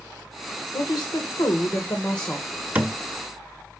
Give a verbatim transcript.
What is the food of the mussel?